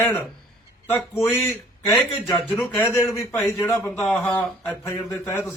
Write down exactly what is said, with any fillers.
ਤਾਂ ਕੋਈ ਕਹਿ ਕੇ ਜੱਜ ਨੂੰ ਕਹਿ ਦੇਣ ਵੀ ਭਾਈ ਜਿਹੜਾ ਬੰਦਾ ਆਹ ਐਫ ਆਈ ਆਰ ਦੇ ਤਹਿਤ